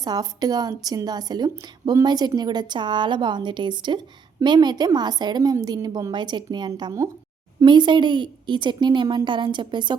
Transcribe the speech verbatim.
సాఫ్ట్గా వచ్చిందో అసలు. బొంబాయి చట్నీ కూడా చాలా బాగుంది టేస్ట్. మేమైతే మా సైడ్ మేము దీన్ని బొంబాయి చట్నీ అంటాము. మీ సైడ్ ఈ చట్నీని ఏమంటారని చెప్పేసి